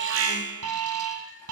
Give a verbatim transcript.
(no speech)